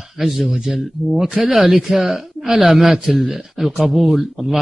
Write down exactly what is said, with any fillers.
عز وجل. وكذلك علامات القبول الله